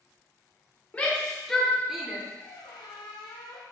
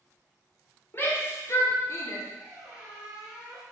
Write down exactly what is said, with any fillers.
Mister Penis.